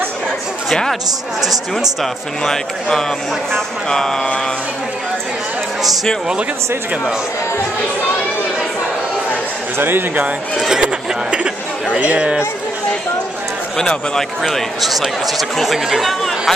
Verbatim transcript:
Yeah, just just doing stuff and like um uh shit, well look at the stage again though. There's that Asian guy. There's that Asian guy. There he is. But no, but like really, it's just like it's just a cool thing to do. I